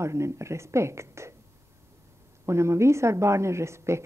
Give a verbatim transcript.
barnen respekt. Och när man visar barnen respekt